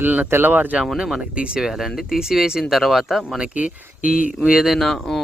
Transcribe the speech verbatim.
తెల్లవారుజామునే మనకి తీసివేయాలండి. తీసివేసిన తర్వాత మనకి ఈ ఏదైనా